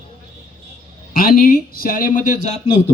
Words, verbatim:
आणि शाळेमध्ये जात नव्हतो.